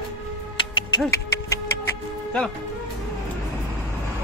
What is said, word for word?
चलो